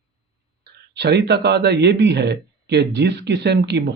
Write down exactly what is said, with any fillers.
शरीतकादा ये भी है कि जिस किस्म की